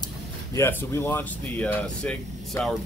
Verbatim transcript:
Yeah, so we launched the uh, SIG Sour